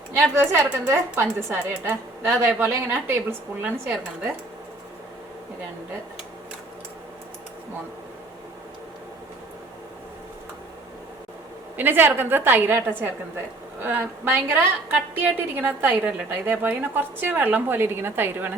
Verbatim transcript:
ഞാൻ അടുത്തത് ചേർക്കുന്നത് പഞ്ചസാര കേട്ടോ. ഇത് അതേപോലെ ഇങ്ങനെ ടേബിൾ സ്പൂണിലാണ് ചേർക്കുന്നത്. രണ്ട് മൂന്ന്. പിന്നെ ചേർക്കുന്നത് തൈരാട്ടോ ചേർക്കുന്നത്. ഭയങ്കര കട്ടിയായിട്ടിരിക്കുന്ന തൈരല്ല കേട്ടോ. ഇതേപോലെ ഇങ്ങനെ കുറച്ച് വെള്ളം പോലെ ഇരിക്കുന്ന തൈര് വേണം